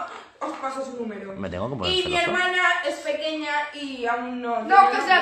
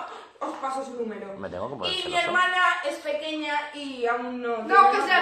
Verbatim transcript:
os paso su número. Me tengo que poner y mi hermana es pequeña y aún no... No, que sea